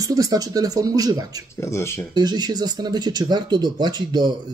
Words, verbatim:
Po prostu wystarczy telefonu używać. Zgadza się. Jeżeli się zastanawiacie, czy warto dopłacić do